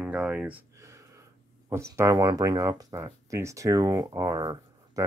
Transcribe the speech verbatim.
Guys, what I want to bring up that these two are